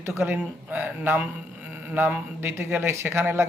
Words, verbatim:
ঋতুকালীন নাম নাম দিতে গেলে সেখানে লাগে